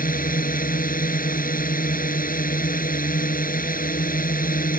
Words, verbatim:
(no speech)